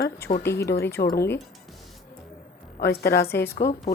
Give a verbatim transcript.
छोटी ही डोरी छोड़ूंगी और इस तरह से इसको